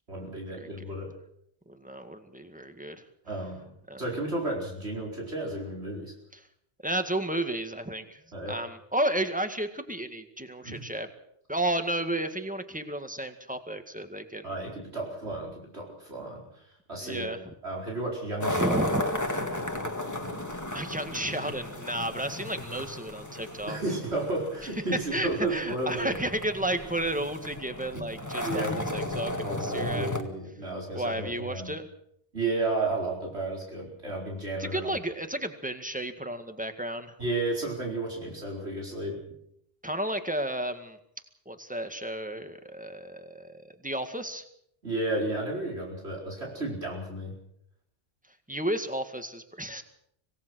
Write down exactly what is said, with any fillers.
Wouldn't be that good, would it? Well, no, it wouldn't be very good. Um, um, so can we talk about just general chit chat? Is it going to be movies? No, it's all movies, I think. Oh, yeah. um, oh it, actually, it could be any general chit chat. Oh no, but I think you want to keep it on the same topic so they can. Oh, yeah, keep the topic flowing. Keep the topic flowing. I see. Yeah. Um, have you watched Young Sheldon? Young Sheldon? Nah, but I've seen like most of it on TikTok. I could like put it all together, like just on TikTok and Instagram. No, why have you watched it? Yeah, I, I loved it, bro. It's good. And I've been jamming. It's a good like it's like a binge show you put on in the background. Yeah, it's sort of thing you watch an episode before you go to sleep. Kind of like um, what's that show? Uh, The Office. Yeah, yeah. I never really got into it. It's kind of too dumb for me. U S Office is pretty.